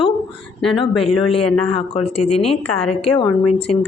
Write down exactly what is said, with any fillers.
ನಾನು ಬೆಳ್ಳುಳ್ಳಿಯನ್ನು ಹಾಕ್ಕೊಳ್ತಿದ್ದೀನಿ. ಖಾರಕ್ಕೆ ಒಣಮೆಣಸಿನ್ಕಾಯಿ